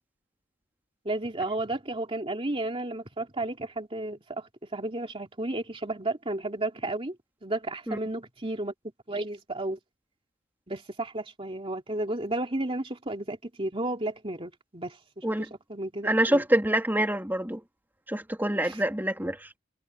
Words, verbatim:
لذيذ. اه هو دارك، هو كان قالوا لي يعني، انا لما اتفرجت عليه كان حد س- اخت صاحبتي رشحته لي، قالت لي شبه دارك. انا بحب دارك قوي، بس دارك احسن مم. منه كتير ومكتوب كويس بقى و... بس سحله شويه، هو كذا جزء، ده الوحيد اللي انا شفته اجزاء كتير، هو بلاك ميرور، بس ما شفتش اكتر من كده انا افلام. شفت بلاك ميرور برضو، شفت كل اجزاء بلاك ميرور.